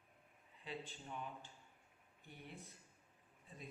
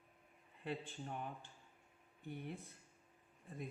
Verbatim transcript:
H naught is